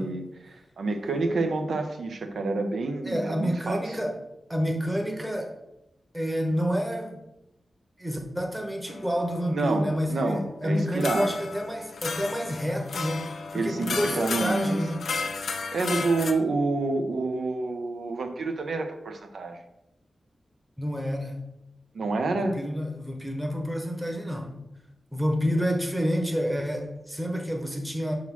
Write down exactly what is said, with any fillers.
E a mecânica e montar a ficha, cara, era bem, É, a era muito fácil. mecânica, a mecânica é, não é exatamente igual do Vampiro, né? Não, Mas ele, não, a é mecânica eu acho que é inspirado. até mais, é até mais reto, né? Porque Eles é com simplificaram personagem, muito. né? É, mas o, o, o Vampiro também era por porcentagem. Não era. Não O era? vampiro não, é- o vampiro não é por porcentagem, não. O vampiro é diferente. É, é- você lembra que você tinha